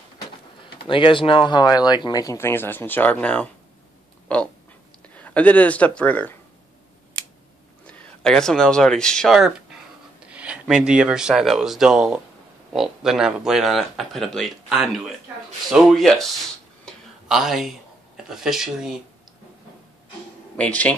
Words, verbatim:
Now you guys know how I like making things nice and sharp now? Well, I did it a step further. I got something that was already sharp, made the other side that was dull, well, didn't have a blade on it, I put a blade onto it. So yes, I have officially made shank